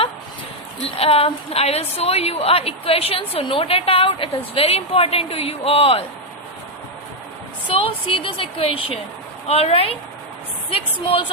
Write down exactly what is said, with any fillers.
Uh, I will show you a equation, so note it out. It is very important to you all. So see this equation. Alright, six moles